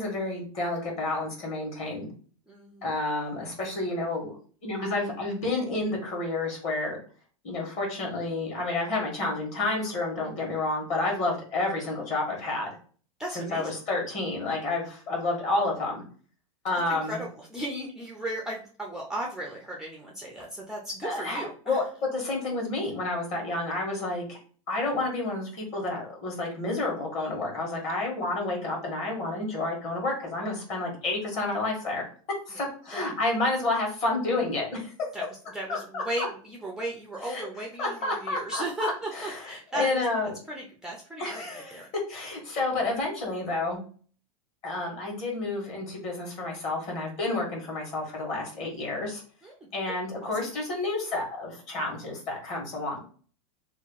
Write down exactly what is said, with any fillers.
It's a very delicate balance to maintain, Mhm. um, especially, you know you know, because I've I've been in the careers where, you know, fortunately I mean, I've had my challenging times through 'em, don't get me wrong, but I've loved every single job I've had That's since I was amazing. thirteen, like, I've I've loved all of 'em. That's Um incredible. You you rare I uh, well, I've rarely heard anyone say that, so that's good for you. Well, but the same thing with me when I was that young, I was like, "I don't wanna be one of those people that was, like, miserable going to work." I was like, "I wanna wake up and I wanna enjoy going to work 'cause I'm gonna spend, like, eighty percent of my life there." So, Yeah, that I might as well have fun doing it. that was that was way you were way you were older way beyond your years. That And, is uh that's pretty that's pretty great right there. So, but eventually, though, um, I did move into business for myself, and I've been working for myself for the last eight years, Mm, good, and, of course, awesome. there's a new set of challenges that comes along.